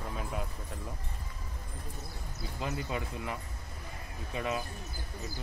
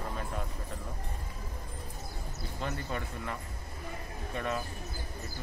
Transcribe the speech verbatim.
government హాస్పిటల్లో ఇబ్బంది పడుతున్నా ఇక్కడ